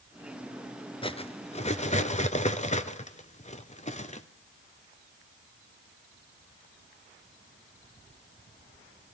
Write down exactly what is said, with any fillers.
(no speech)